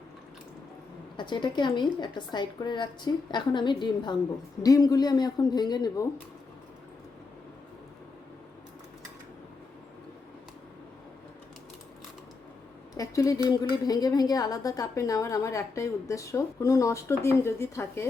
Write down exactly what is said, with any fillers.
আচ্ছা, এটাকে আমি একটা সাইড করে রাখছি। এখন আমি ডিম ভাঙবো। ডিমগুলি আমি এখন ভেঙে নেব। অ্যাকচুয়ালি ডিমগুলি ভেঙে ভেঙে আলাদা কাপে নেওয়ার আমার একটাই উদ্দেশ্য, কোনো নষ্ট ডিম যদি থাকে